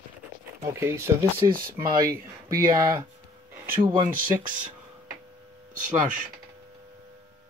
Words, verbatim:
Okay, so this is my B R two one six slash